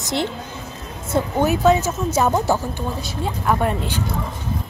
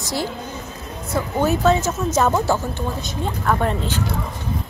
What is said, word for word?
So ওই পারে যখন যাব তখন তোমাদের সঙ্গে আবার আমি এসে পড়বো।